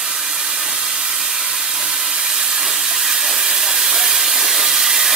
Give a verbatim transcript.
(no speech)